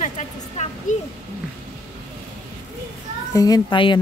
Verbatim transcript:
Tingin tayo